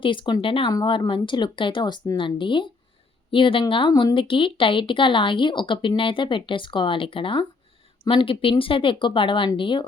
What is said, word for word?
తీసుకుంటేనే అమ్మవారు మంచి లుక్ అయితే వస్తుందండి. ఈ విధంగా ముందుకి టైట్గా లాగి ఒక పిన్ అయితే పెట్టేసుకోవాలి. ఇక్కడ మనకి పిన్స్ అయితే ఎక్కువ పడవండి,